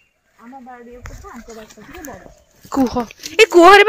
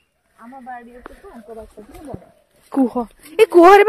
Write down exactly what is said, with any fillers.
ଆମ ବାଡି ଉପରକୁ ଆଙ୍କ ରାସ୍ତା ଟିକେ ବଡ କୁହ ଏ କୁହରେ